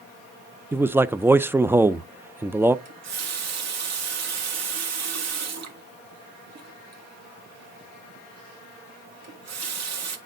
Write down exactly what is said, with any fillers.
It was like a voice from home. Envelope.